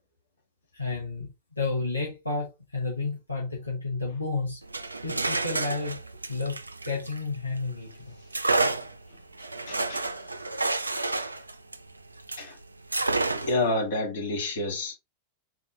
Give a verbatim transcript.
And the leg part and the wing part they contain the bones, which people like love catching in hand and eating. Yeah, that delicious.